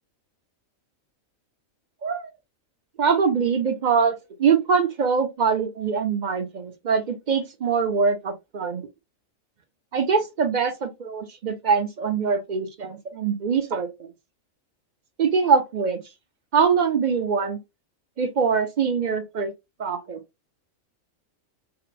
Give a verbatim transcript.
Probably because you control quality and margins, but it takes more work upfront. I guess the best approach depends on your patience and resources. Speaking of which, how long do you want before seeing your first profit?